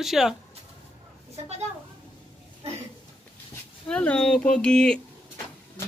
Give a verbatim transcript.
Siya. Isa pa daw. Hello, Pogi.